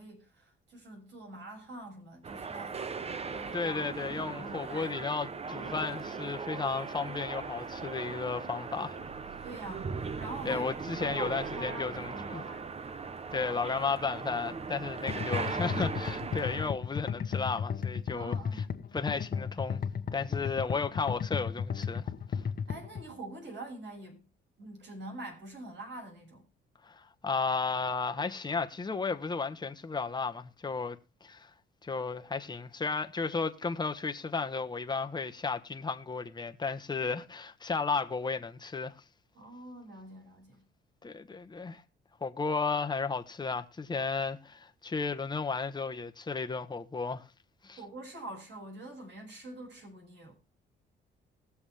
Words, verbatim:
就是做麻辣烫什么，就是对对对，用火锅底料煮饭是非常方便又好吃的一个方法。对呀、啊，然后对我之前有段时间就这么煮。对，老干妈拌饭，但是那个就对，因为我不是很能吃辣嘛，所以就不太行得通。但是我有看我舍友这么吃。哎，那你火锅底料应该也，嗯，只能买不是很辣的那种。啊、呃，还行啊，其实我也不是完全吃不了辣嘛，就就还行。虽然就是说跟朋友出去吃饭的时候，我一般会下菌汤锅里面，但是下辣锅我也能吃。哦，了解了解。对对对。火锅还是好吃啊！之前去伦敦玩的时候也吃了一顿火锅。火锅是好吃，我觉得怎么样吃都吃不腻。